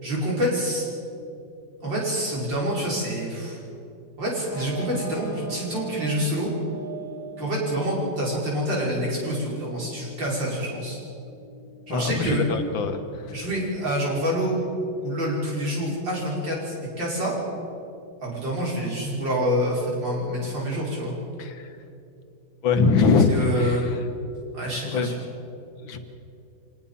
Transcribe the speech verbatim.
Je complète. En fait, au bout d'un moment, tu vois, c'est. En fait, les jeux complètes, c'est tellement plus tiltant que les jeux solo. Qu'en fait, vraiment, ta santé mentale, elle, elle explose. Tu vois, si tu joues qu'à ça, je pense. Genre, je sais que jouer à genre Valo ou LoL tous les jours, H vingt-quatre et qu'à ça, à bout d'un moment, je vais juste vouloir euh, mettre fin à mes jours, tu vois. Ouais. Parce que. Ouais, je sais pas. Ouais.